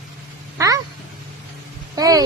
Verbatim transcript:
Hah? Hey.